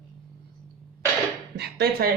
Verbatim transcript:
حطيتها